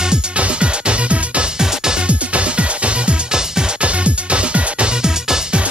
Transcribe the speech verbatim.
(no speech)